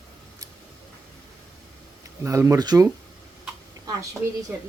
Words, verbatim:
લાલ મરચું, કાશ્મીરી ચટણી,